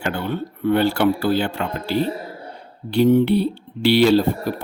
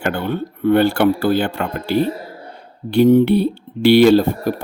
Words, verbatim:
கடவுள். Welcome to A property. Guindy டிஎல்எஃப்க்கு